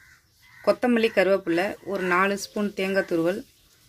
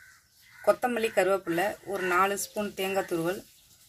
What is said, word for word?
கொத்தமல்லி கருவேப்பிலை, ஒரு நாலு ஸ்பூன் தேங்காய் துருவல்,